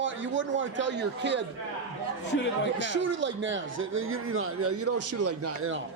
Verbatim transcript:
You wouldn't want to tell your kid, shoot it like Naz. Shoot it like Naz. You, you know, you don't shoot it like Naz. You know.